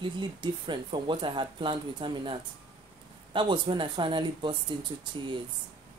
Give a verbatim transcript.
completely different from what I had planned with Aminat. That was when I finally burst into tears.